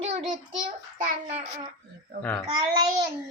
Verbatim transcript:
Kalau